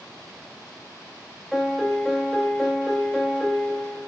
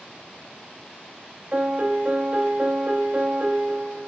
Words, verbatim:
(no speech)